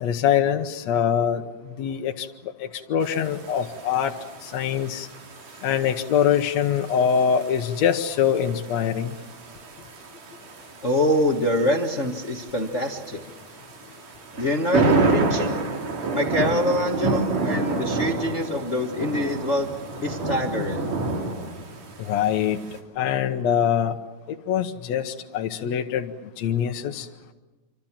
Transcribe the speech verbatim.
resilience, uh, the exp- explosion of art, science, and exploration uh, is just so inspiring. Oh, the Renaissance is fantastic. Leonardo da Vinci, Michelangelo, and the sheer genius of those individuals is staggering. Right, and uh, it was just isolated geniuses.